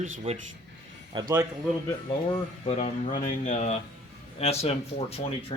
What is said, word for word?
which I'd like a little bit lower, but I'm running uh, S M four twenty